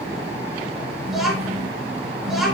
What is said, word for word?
Yes.